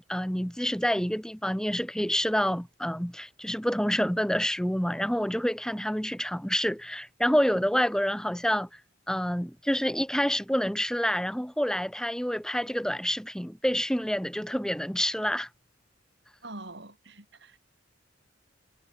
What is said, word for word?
呃，你即使在一个地方，你也是可以吃到，呃，就是不同省份的食物嘛。然后我就会看他们去尝试，然后有的外国人好像，呃，就是一开始不能吃辣，然后后来他因为拍这个短视频被训练得就特别能吃辣。哦。